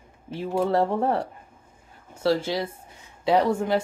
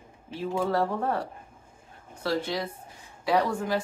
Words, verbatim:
you will level up. So just, that was a message